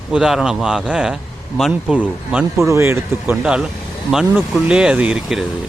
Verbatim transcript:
உதாரணமாக மண்புழு மண்புழுவை எடுத்துக்கொண்டால் மண்ணுக்குள்ளே அது இருக்கிறது.